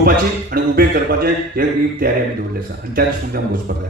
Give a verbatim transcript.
आणि उबें करपाचें हे तयारी आमी दवरलें आसा आनी त्या दृश्टीन आमी वचपाक जाय.